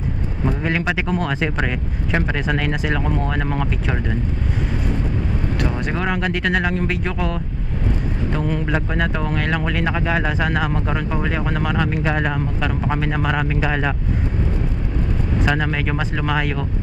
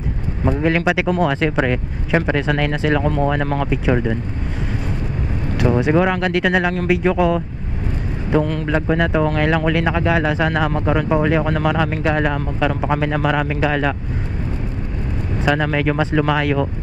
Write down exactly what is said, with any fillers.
Magagaling pati kumuha, siyempre. Siyempre, sanay na silang kumuha ng mga picture dun. So, siguro hanggang dito na lang yung video ko. Itong vlog ko na to, ngayon lang uli nakagala. Sana magkaroon pa uli ako ng maraming gala. Magkaroon pa kami ng maraming gala. Sana medyo mas lumayo.